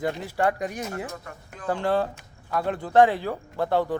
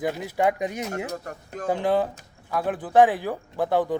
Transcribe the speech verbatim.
journey start કરીએ છીએ, તમને આગળ જોતા રહેજો, બતાવતો